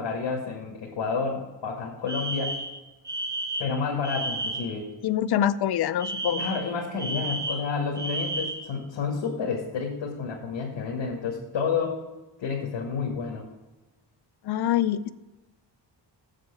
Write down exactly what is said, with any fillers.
pagarías en Ecuador o acá en Colombia, pero más barato inclusive. Y mucha más comida, ¿no? Supongo. Claro, y más calidad. O sea, los ingredientes son son súper estrictos con la comida que venden, entonces todo tiene que ser muy bueno. Ay,